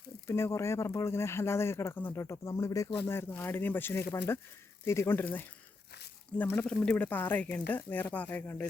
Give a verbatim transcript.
പിന്നെ കുറേ പറമ്പുകൾ ഇങ്ങനെ അല്ലാതെയൊക്കെ കിടക്കുന്നുണ്ട് കേട്ടോ. അപ്പോൾ നമ്മളിവിടെയൊക്കെ വന്നായിരുന്നു ആടിനെയും പശുവിനെയൊക്കെ പണ്ട് തീറ്റിക്കൊണ്ടിരുന്നത്. നമ്മുടെ പറമ്പിൻ്റെ ഇവിടെ പാറയൊക്കെ ഉണ്ട്, വേറെ പാറയൊക്കെ ഉണ്ട്.